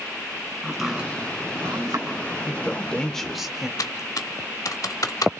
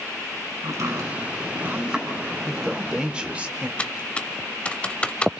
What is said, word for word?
He felt anxious and